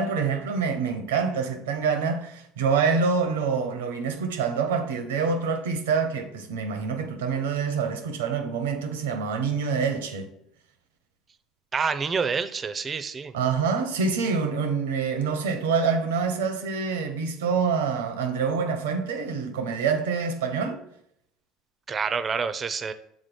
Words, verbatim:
Por ejemplo, me, me encanta ser tan gana. Yo a él lo, lo, lo vine escuchando a partir de otro artista que pues, me imagino que tú también lo debes haber escuchado en algún momento, que se llamaba Niño de Elche. Ah, Niño de Elche, sí, sí. Ajá, sí, sí, un- un, eh, no sé, ¿tú al- alguna vez has eh, visto a Andreu Buenafuente, el comediante español? Claro, claro, es ese.